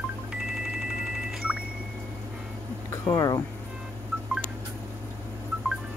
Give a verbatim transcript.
Coral.